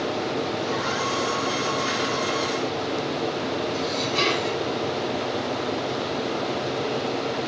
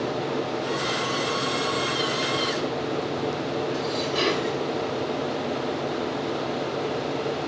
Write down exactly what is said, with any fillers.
(no speech)